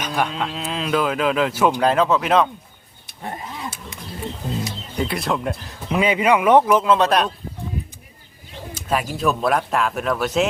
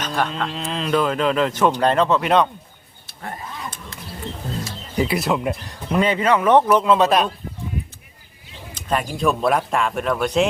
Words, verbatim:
โดยโดยโดยชมได้เนาะพ่อพี่น้องนี่คือชมเนี่ยมึงเนี่ยพี่น้องโลกโลกน้องบาตาถ้ากินชมบ่รับตาเป็นเราบ่เซ่